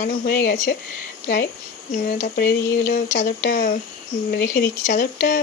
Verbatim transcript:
মানে হয়ে গেছে প্রায়। তারপরে এদিকে এগুলো চাদরটা রেখে দিচ্ছি। চাদরটা